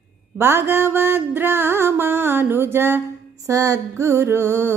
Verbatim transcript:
Bhagavad Ramanuja Sadhguru